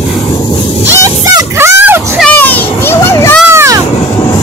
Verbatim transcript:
It's a cow train! You were wrong!